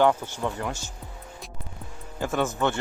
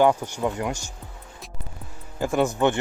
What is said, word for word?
A to trzeba wziąć. Ja teraz w wodzie